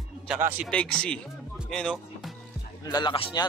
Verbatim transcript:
tsaka si Tegsy. Yun o, lalakas niya.